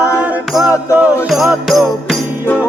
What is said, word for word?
আর কত শত প্রিয়